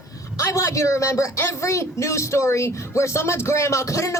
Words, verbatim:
I want you to remember every news story where someone's grandma couldn't